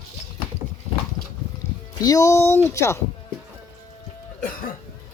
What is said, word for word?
Yung cha.